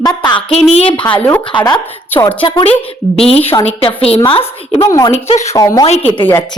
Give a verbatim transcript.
বা তাকে নিয়ে ভালো খারাপ চর্চা করে বেশ অনেকটা ফেমাস এবং অনেকটা সময় কেটে যাচ্ছে।